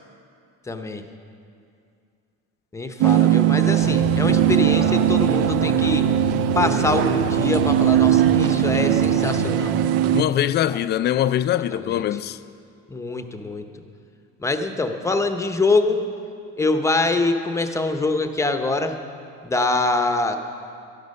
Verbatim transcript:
Também. Nem fala, viu? Mas assim, é uma experiência que todo mundo tem que passar algum dia para falar, nossa, isso é sensacional. Uma vez na vida, né? Uma vez na vida, pelo menos. Muito, muito. Mas então, falando de jogo, eu vai começar um jogo aqui agora da